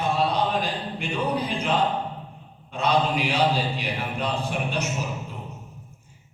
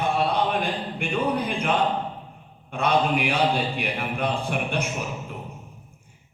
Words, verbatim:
آمدن بدون حجاب راد و نیازت همراه سردش برد